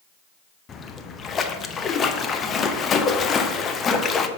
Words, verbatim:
(no speech)